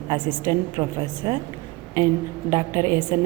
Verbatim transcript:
assistant professor, and Doctor S N